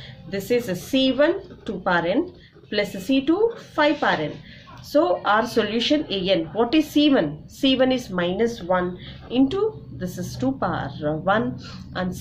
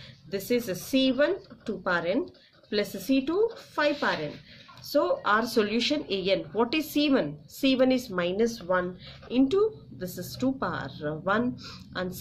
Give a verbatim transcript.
This is a C one two par n plus C two five par n. So our solution A n, what is C one? C one is minus one into, this is two power one, and